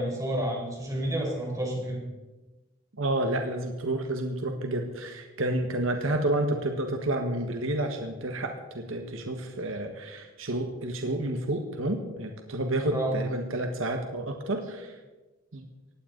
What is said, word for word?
بيصورها على السوشيال ميديا بس ما رحتهاش بجد. اه لا، لازم تروح، لازم تروح بجد. كان كان وقتها طبعا انت بتبدأ تطلع من بالليل عشان تلحق ت- ت- تشوف آه، شروق الشروق من فوق. تمام، يعني بياخد اه. تقريبا ثلاث ساعات او اكتر.